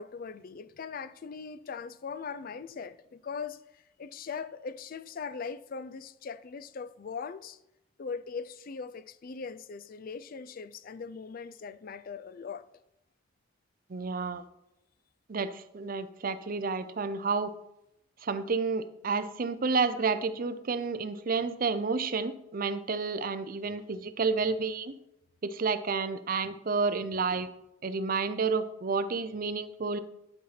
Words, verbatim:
outwardly, it can actually transform our mindset because it shif- it shifts our life from this checklist of wants to a tapestry of experiences, relationships, and the moments that matter a lot. Yeah, that's exactly right. And how something as simple as gratitude can influence the emotion, mental, and even physical well being. It's like an anchor in life, a reminder of what is meaningful